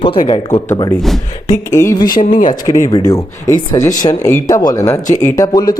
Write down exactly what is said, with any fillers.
পথে গাইড করতে পারি। ঠিক এই ভিশন নিয়ে আজকের এই ভিডিও। এই সাজেশন এইটা বলে না যে এটা পড়লে